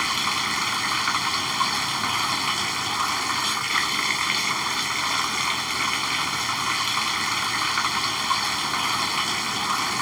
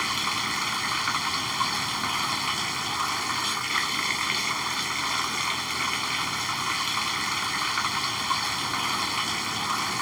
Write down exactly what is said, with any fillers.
(no speech)